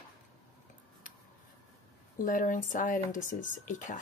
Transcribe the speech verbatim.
letter inside, and this is a cat.